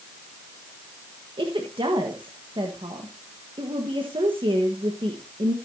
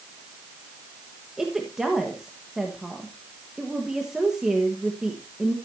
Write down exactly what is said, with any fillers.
If it does, said Paul, it will be associated with the in-